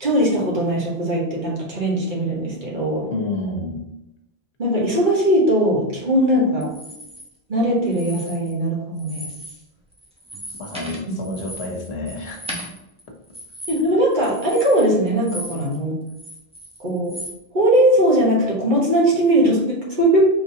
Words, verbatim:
調理したことない食材ってなんかチャレンジしてみるんですけど、うん。なんか忙しいと基本なんか慣れてる野菜になるかもです。まさにその状態ですね。でもなんかあれかもですね、なんかほらあのこうほうれん草じゃなくて小松菜にしてみるとそういう